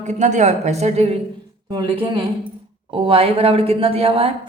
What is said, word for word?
कितना दिया हुआ है पैंसठ डिग्री, तो लिखेंगे वाई बराबर कितना दिया हुआ है